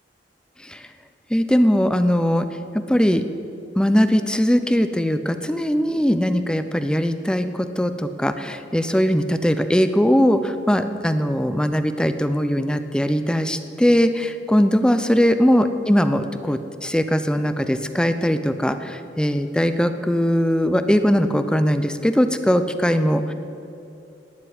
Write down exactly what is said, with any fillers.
え、でも、あの、やっぱり学び続けるというか、常に何かやっぱりやりたいこととか、え、そういう風に例えば英語を、ま、あの、学びたいと思うようになってやり出して、今度はそれも今もとこう生活の中で使えたりとか、ええ、大学は英語なのか分からないんですけど、使う機会も